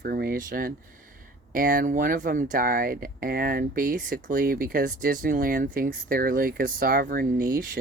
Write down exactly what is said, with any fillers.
information. And one of them died. And basically, because Disneyland thinks they're like a sovereign nation,